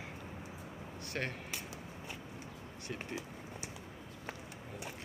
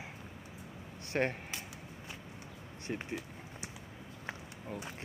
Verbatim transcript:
Syekh Siti. Oke.